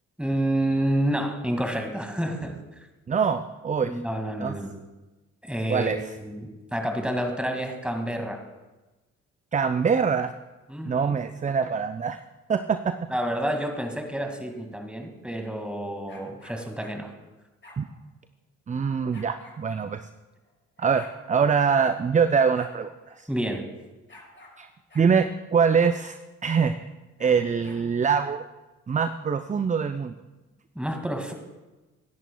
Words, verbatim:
Mm, no, incorrecto. No, uy, No, no, no, no. entonces, ¿cuál es? Eh, la capital de Australia es Canberra. Canberra. No Ujú. me suena para nada. La verdad, yo pensé que era Sydney también, pero resulta que no. Mm, ya, bueno, pues. A ver, ahora yo te hago unas preguntas. Bien. Dime cuál es el lago más profundo del mundo. Más profundo.